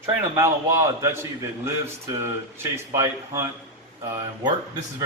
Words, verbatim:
Train a Malinois Dutchie that lives to chase, bite, hunt, uh, and work. This is very